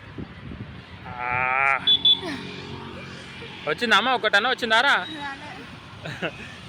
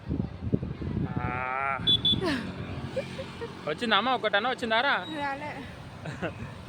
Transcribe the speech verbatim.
వచ్చిందమ్మా ఒకటన్నా వచ్చిందారా